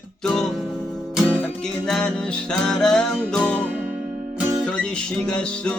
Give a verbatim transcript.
또 함께 나눈 사랑도 저지 시간 속